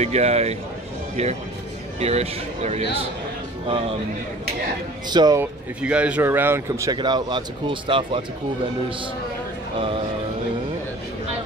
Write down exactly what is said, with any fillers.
Big guy here, here-ish, there he is. Um, so if you guys are around, come check it out. Lots of cool stuff, lots of cool vendors. Uh,